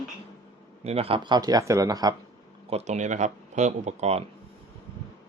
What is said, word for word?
นี่นะครับเข้าที่แอปเสร็จแล้วนะครับกดตรงนี้นะครับเพิ่มอุปกรณ์